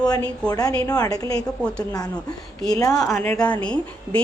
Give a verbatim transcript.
అని కూడా నేను అడగలేకపోతున్నాను. ఇలా అనగానే